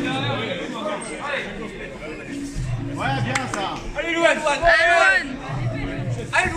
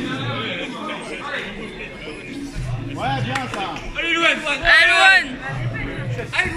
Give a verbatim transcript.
Ouais, bien ça. Allez, Louane. Allez, Louane.